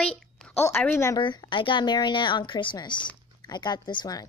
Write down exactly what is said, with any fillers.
Wait. Oh, I remember. I got Marinette on Christmas. I got this one.